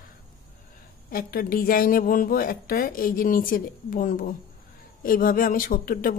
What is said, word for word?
একটা ডিজাইনে বুনবো, একটা এই যে নিচে বুনবো। এইভাবে আমি সত্তরটা